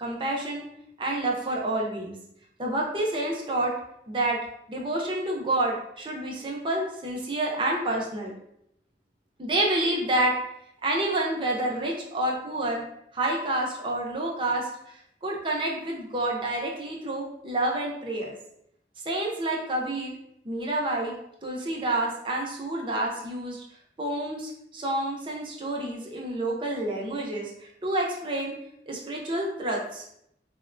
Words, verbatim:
compassion, and love for all beings. The Bhakti saints taught that devotion to God should be simple, sincere, and personal. They believed that anyone, whether rich or poor, high caste or low caste, could connect with God directly through love and prayers. Saints like Kabir, Mirabai, Tulsidas, and Surdas used poems, songs, and stories in local languages to explain spiritual truths.